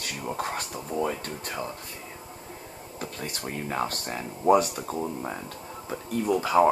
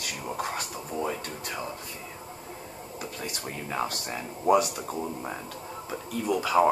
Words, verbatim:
You across the void do tell of thee. The place where you now stand was the Golden Land, but evil power